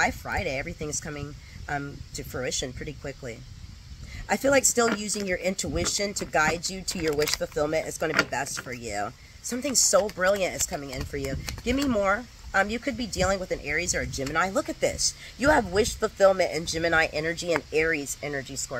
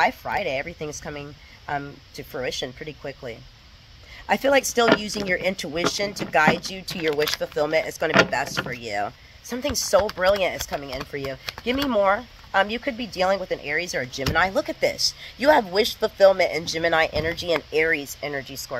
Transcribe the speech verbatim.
by Friday, everything's coming um, to fruition pretty quickly. I feel like still using your intuition to guide you to your wish fulfillment is going to be best for you. Something so brilliant is coming in for you. Give me more. Um, you could be dealing with an Aries or a Gemini. Look at this. You have wish fulfillment in Gemini energy and Aries energy, Scorpio.